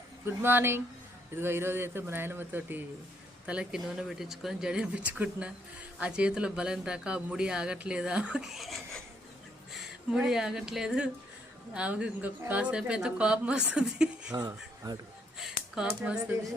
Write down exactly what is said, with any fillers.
Good morning. ఇదిగో ఈరోజు అయితే మా నాయనమ్మతోటి తలకి నూనె పెట్టించుకొని జడేలు పెట్టుకుంటున్నా. ఆ చేతిలో బలం దాకా ముడి ఆగట్లేదు, ఆమెకి ముడి ఆగట్లేదు. ఆమెకి ఇంకా కాసేపు అయితే కోపం వస్తుంది, కోపం వస్తుంది.